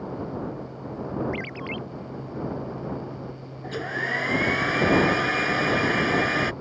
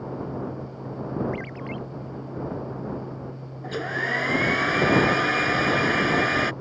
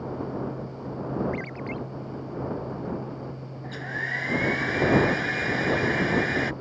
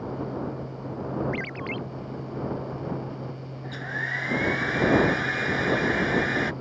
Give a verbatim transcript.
(no speech)